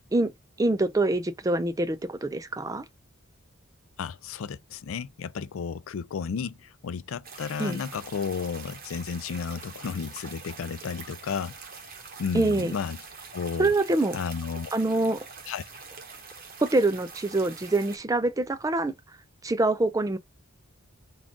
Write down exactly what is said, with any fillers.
インインドとエジプトが似てるってことですか？あ、そうですね。やっぱりこう空港に降り立ったら、ええ、なんかこう全然違うところに連れてかれたりとか、うん、ええ。まあ、こそれう、はでも、あのはい。ホテルの地図を事前に調べてたから、違う方向に